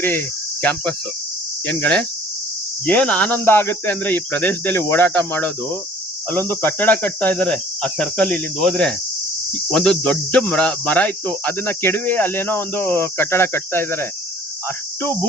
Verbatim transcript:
Campus. ಏನ್ ಗಣೇಶ್, ಏನ್ ಆನಂದ ಆಗುತ್ತೆ ಅಂದ್ರೆ ಈ ಪ್ರದೇಶದಲ್ಲಿ ಓಡಾಟ ಮಾಡೋದು. ಅಲ್ಲೊಂದು ಕಟ್ಟಡ ಕಟ್ತಾ ಇದಾರೆ ಆ ಸರ್ಕಲ್, ಇಲ್ಲಿಂದ ಹೋದ್ರೆ ಒಂದು ದೊಡ್ಡ ಮರ ಮರ ಇತ್ತು, ಅದನ್ನ ಕೆಡವಿ ಅಲ್ಲೇನೋ ಒಂದು ಕಟ್ಟಡ ಕಟ್ತಾ ಇದಾರೆ. ಅಷ್ಟು